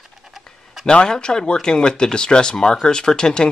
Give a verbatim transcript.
Now I have tried working with the distress markers for tinting